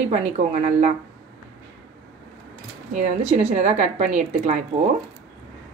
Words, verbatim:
பண்ணிக்கோங்க நல்லா. இதை வந்து சின்ன சின்னதாக கட் பண்ணி எடுத்துக்கலாம் இப்போது.